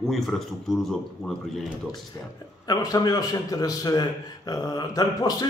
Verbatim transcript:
u infrastrukturu za unapređenje tog sistema. Evo šta me još interesuje, da li postoji